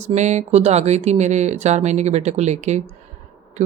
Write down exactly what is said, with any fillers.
मैं खुद आ गई थी मेरे चार महीने के बेटे को लेके।